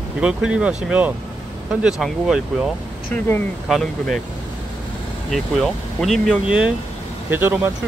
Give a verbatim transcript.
이걸 클릭하시면 현재 잔고가 있고요, 출금 가능 금액이 있고요, 본인 명의의 계좌로만 출